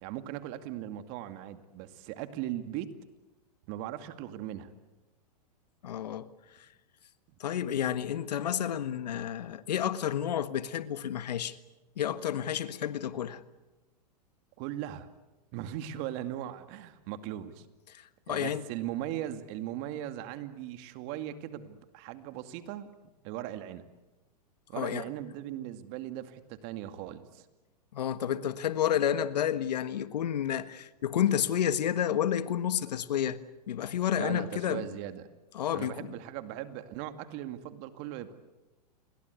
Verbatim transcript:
يعني ممكن اكل اكل من المطاعم عادي، بس اكل البيت ما بعرفش اكله غير منها. اه. طيب يعني انت مثلا آه، ايه اكتر نوع بتحبه في المحاشي؟ ايه اكتر محاشي بتحب تاكلها؟ كلها مفيش ولا نوع ماكلوش. اه بس يعني. المميز المميز عندي شوية كده بحاجة بسيطة، ورق العنب. ورق اه يعني. العنب ده بالنسبة لي ده في حتة تانية خالص. اه طب انت بتحب ورق العنب ده اللي يعني يكون يكون تسوية زيادة ولا يكون نص تسوية؟ بيبقى فيه ورق لا لا، عنب تسوية كده. زيادة. اه انا بيكون. بحب الحاجة، بحب نوع اكلي المفضل كله يبقى